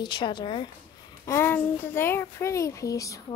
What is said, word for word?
each other, and they're pretty peaceful.